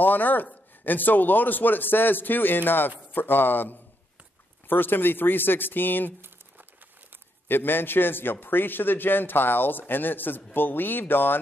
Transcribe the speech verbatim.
on earth. And so notice what it says too in uh, uh, First Timothy three sixteen. It mentions, you know, preach to the Gentiles, and then it says believed on